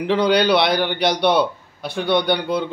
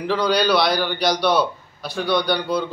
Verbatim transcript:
నిండు నూరేళ్లు ఆయురారోగ్యాలతో అశ్వతోద్యాన్ని కోరుకు